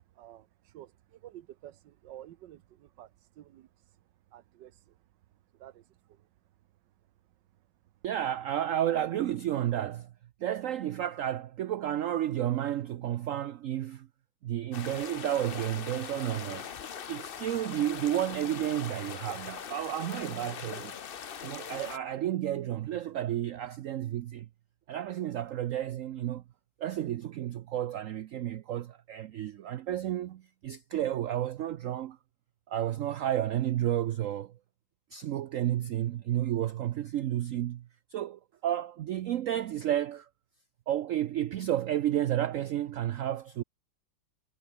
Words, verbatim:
uh, trust, even if the person or even if the impact still needs addressing. So that is it for me. Yeah, I, I will agree with you on that. Despite the fact that people cannot read your mind to confirm if the intent, if that was your intention or not, it's still the, the one evidence that you have. That "Oh, I'm not a bad person. You know, I, I, I didn't get drunk. Let's look at the accident victim. And that person is apologizing, you know. Let's say they took him to court and it became a court um, issue. And the person is clear, oh, I was not drunk, I was not high on any drugs or smoked anything. You know, he was completely lucid. So uh, the intent is like a, a piece of evidence that that person can have to